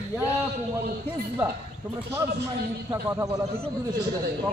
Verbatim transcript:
ইয়াকুমুল কিযবা, তোমরা সব সময় মিথ্যা কথা বলা থেকে দূরে সরে যাবে।